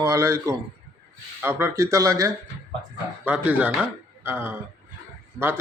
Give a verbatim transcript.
ওয়ালাইকুম। আপনার কিতা লাগে? ভাতিজা না? ভাতি